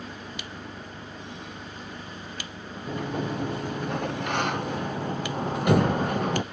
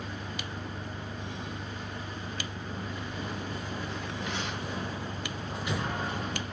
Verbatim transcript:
(no speech)